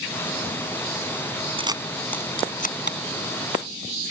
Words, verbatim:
(no speech)